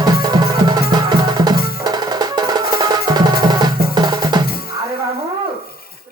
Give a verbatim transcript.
(no speech)